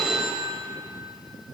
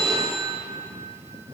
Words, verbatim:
(no speech)